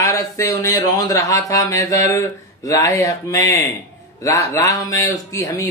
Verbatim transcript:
शरारत से उन्हें रौंद रहा था मैजर राह हक में, रा, राह में उसकी हमी